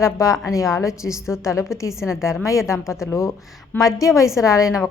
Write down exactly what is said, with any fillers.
రబ్బా అని ఆలోచిస్తూ తలుపు తీసిన ధర్మయ్య దంపతులు మధ్య వయసురాలైన